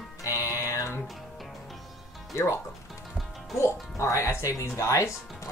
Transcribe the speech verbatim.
And you're welcome. Cool. Alright, I saved these guys.